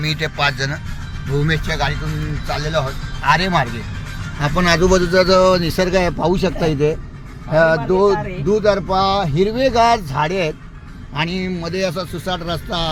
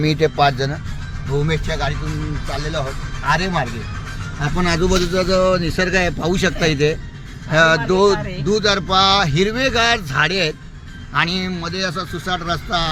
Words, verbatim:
मी ते पाच जण भूमेशच्या गाडीतून चाललेलो आहोत आरे मार्गे. आपण आजूबाजूचा जो निसर्ग आहे पाहू शकता. इथे दो दुतर्फा हिरवेगार झाडे आहेत आणि मध्ये असा सुसाट रस्ता.